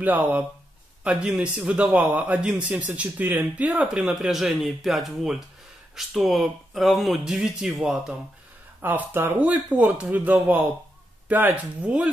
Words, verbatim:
выдавала один целых семьдесят четыре сотых ампера при напряжении пять вольт, что равно девяти ваттам, а второй порт выдавал пять вольт